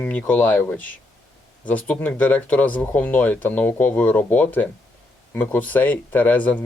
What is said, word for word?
Ніколайович, заступник директора з виховної та наукової роботи Микоцей Тереза